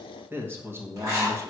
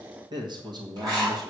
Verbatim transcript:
This was a warning mission.